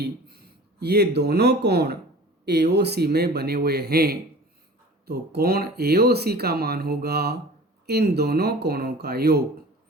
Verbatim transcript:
ये दोनों कोण ए ओ सी में बने हुए हैं, तो कोण ए ओ सी का मान होगा इन दोनों कोणों का योग।